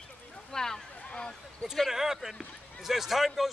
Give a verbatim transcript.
Wow. Uh, What's going to happen is as time goes